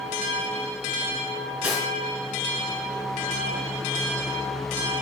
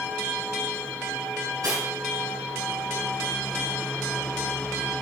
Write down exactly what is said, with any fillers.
(no speech)